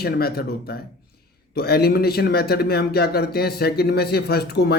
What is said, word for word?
Method होता है। तो एलिमिनेशन मेथड में हम क्या करते हैं, सेकंड में से फर्स्ट को